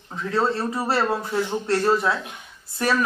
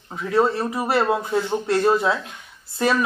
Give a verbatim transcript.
video ইউটিউবে এবং Facebook পেজেও যায়, সেম